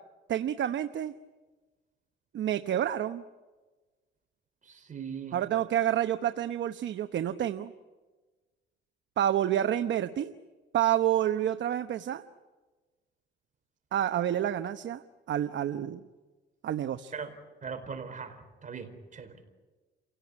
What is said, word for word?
técnicamente me quebraron. Sí. Ahora tengo que agarrar yo plata de mi bolsillo, que no tengo, para volver a reinvertir, para volver otra vez a empezar a, a verle la ganancia al, al, al negocio. Pero, pero, pero, ajá, está bien, chévere.